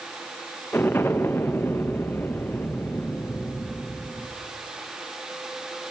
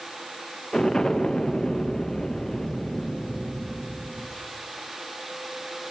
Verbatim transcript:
(no speech)